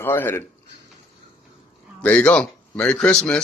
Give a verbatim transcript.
Hard-headed. There you go. Merry Christmas.